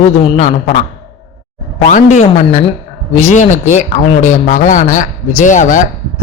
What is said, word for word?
தூதுன்னு அனுப்புகிறான். பாண்டிய மன்னன் விஜயனுக்கு அவனுடைய மகளான விஜயாவை